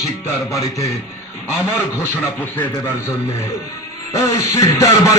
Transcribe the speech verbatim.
শিকদার বাড়িতে আমার ঘোষণা পৌঁছে দেবার জন্য এই শিকদার